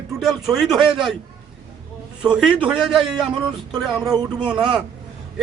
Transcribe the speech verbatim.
Total শহীদ হয়ে যায় শহীদ হয়ে যায় এই আন্দোলনস্থলে আমরা উঠবো না।